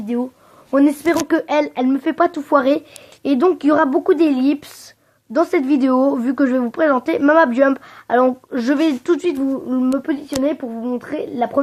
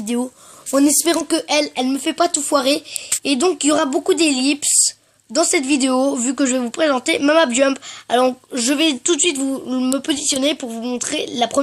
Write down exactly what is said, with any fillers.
vidéo en espérant que elle, elle me fait pas tout foirer. Et donc il y aura beaucoup d'ellipses dans cette vidéo vu que je vais vous présenter ma map jump. Alors je vais tout de suite vous me positionner pour vous montrer la première.